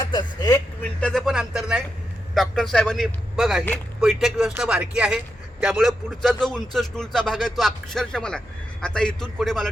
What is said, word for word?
एक मिनिटाचं पण अंतर नाही. डॉक्टर साहेबांनी बघा, ही बैठक व्यवस्था बारकी आहे, त्यामुळे पुढचा जो उंच स्टूलचा भाग आहे तो अक्षरशः मला आता इथून पुढे मला